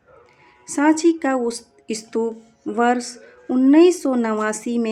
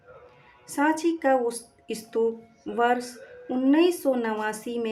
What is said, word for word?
सांची का स्तूप वर्ष उन्नीस सौ नवासी में